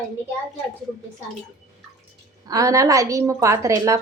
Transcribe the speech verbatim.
அதனால அதிகமாக பாத்திரம் எல்லா